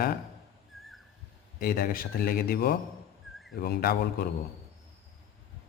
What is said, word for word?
এই দাগের সাথে লেগে দিব এবং ডাবল করব।